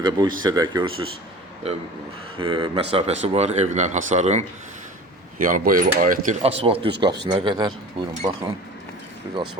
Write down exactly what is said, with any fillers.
Bu hissədə görürsünüz məsafəsi var evlə hasarın. Yəni bu evə aiddir. Asfalt düz qapısına qədər. Buyurun baxın. Düz asfalt.